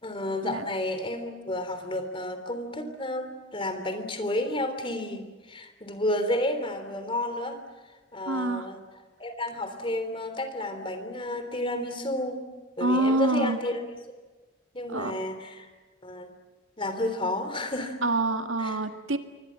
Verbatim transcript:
Ờ, dạo Dạ. này em vừa học được ờ, công thức ờ, làm bánh chuối healthy, vừa dễ mà vừa ngon nữa. Ờ, Ờ. em đang học thêm ờ, cách làm bánh ờ, tiramisu, bởi Ờ. vì em rất thích ăn tiramisu nhưng Ờ. mà ờ, làm hơi khó. Ờ. Ờ. Tiếp.